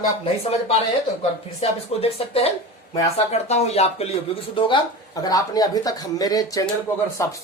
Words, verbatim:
आप नहीं समझ पा रहे हैं तो एक बार फिर से आप इसको देख सकते हैं। मैं आशा करता हूँ ये आपके लिए उपयोगी सिद्ध होगा। अगर आपने अभी तक मेरे चैनल को अगर